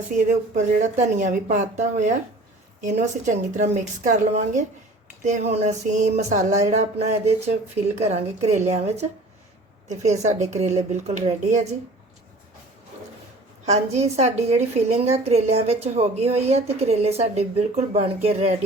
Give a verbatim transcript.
ਅਸੀਂ ਇਹਦੇ ਉੱਪਰ ਜਿਹੜਾ ਧਨੀਆ ਵੀ ਪਾਤਾ ਹੋਇਆ, ਇਹਨੂੰ ਅਸੀਂ ਚੰਗੀ ਤਰ੍ਹਾਂ ਮਿਕਸ ਕਰ ਲਵਾਂਗੇ। ਤੇ ਹੁਣ ਅਸੀਂ ਮਸਾਲਾ ਜਿਹੜਾ ਆਪਣਾ ਇਹਦੇ 'ਚ ਫਿਲ ਕਰਾਂਗੇ ਕਰੇਲਿਆਂ ਵਿੱਚ, ਤੇ ਫਿਰ ਸਾਡੇ ਕਰੇਲੇ ਬਿਲਕੁਲ ਰੈਡੀ ਹੈ ਜੀ। ਹਾਂਜੀ, ਸਾਡੀ ਜਿਹੜੀ ਫਿਲਿੰਗ ਆ ਕਰੇਲਿਆਂ ਵਿੱਚ ਹੋ ਗਈ ਹੋਈ ਹੈ, ਤੇ ਕਰੇਲੇ ਸਾਡੇ ਬਿਲਕੁਲ ਬਣ ਕੇ ਰੈਡੀ